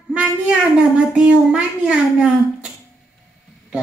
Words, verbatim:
Mañana, Mateo, mañana.